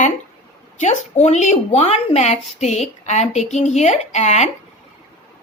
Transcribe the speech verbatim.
and just only one matchstick I am taking here, and